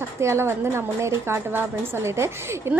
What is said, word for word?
சக்தியால் வந்து நான் முன்னேறி காட்டுவேன் அப்படின்னு சொல்லிட்டு இந்த